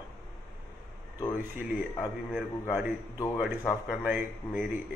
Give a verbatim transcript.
तो इसीलिए अभी मेरे को गाड़ी दो गाड़ी साफ करना है, एक मेरी